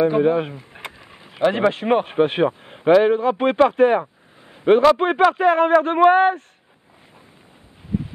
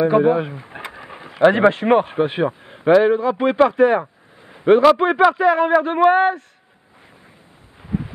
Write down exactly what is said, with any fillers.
Ouais, mais là, je... Vas-y, bah je suis mort. Je suis pas sûr. Allez, le drapeau est par terre. Le drapeau est par terre, un verre de moisse.